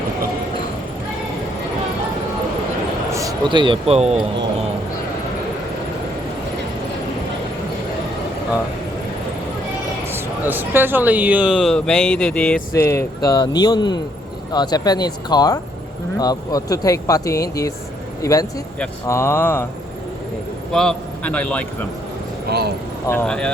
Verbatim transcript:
어, 되게 예뻐요. 어. 아, especially you made this uh, the neon uh, Japanese car mm-hmm. uh, to take part in this event. Yes. Ah. Okay. Well, and I like them. Oh. Uh, uh,